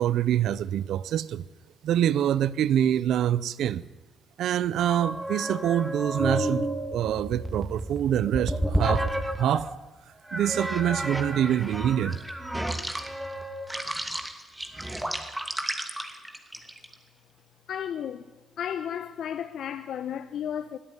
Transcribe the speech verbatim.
already has a detox system: the liver, the kidney, lungs, skin. And uh, we support those natural uh, with proper food and rest. Half, half these supplements wouldn't even be needed. I know. I once tried a fat burner years ago.